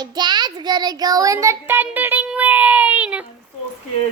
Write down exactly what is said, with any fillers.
Dad's gonna go in the thundering rain. I'm so scared.